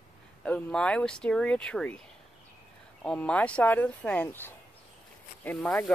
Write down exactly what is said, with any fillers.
of my wisteria tree on my side of the fence in my garden.